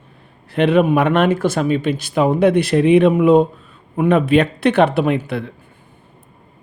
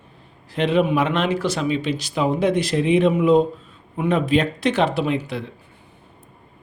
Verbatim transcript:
శరీరం మరణానికి సమీపించుతూ ఉంది. అది శరీరంలో ఉన్న వ్యక్తికి అర్థమవుతుంది.